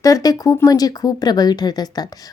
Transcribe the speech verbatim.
तर ते खूप म्हणजे खूप प्रभावी ठरत असतात.